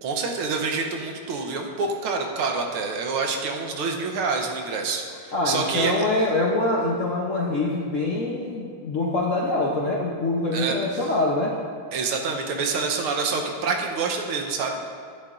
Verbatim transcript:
Com certeza, eu vejo gente do mundo todo. E é um pouco caro, caro até. Eu acho que é uns dois mil reais o ingresso. Ah, Só que então é, é, é uma, então é uma rave bem de uma qualidade alta, né? O público é bem é, selecionado, né? exatamente, é bem selecionado, é só que pra quem gosta mesmo, sabe?